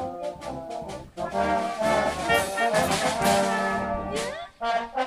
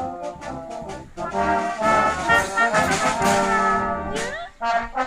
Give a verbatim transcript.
(no speech)